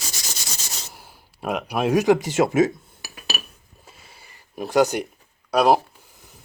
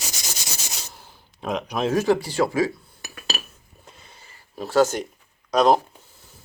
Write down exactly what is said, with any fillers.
Voilà, j'enlève juste le petit surplus. Donc ça c'est avant.